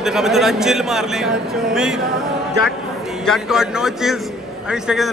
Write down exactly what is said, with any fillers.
कमी थोड़ा चिल मारले. We got got got no chills.